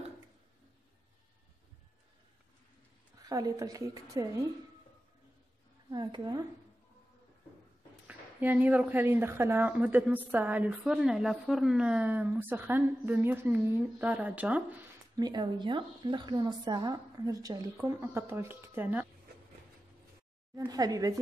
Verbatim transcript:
خليط الكيك تاعي هكذا. يعني دروك هذه ندخلها مده نص ساعه للفرن على فرن مسخن ب مية وثمانين درجه مئويه. ندخلو نص ساعه نرجع لكم نقطعوا الكيك تاعنا. اذا حبيباتي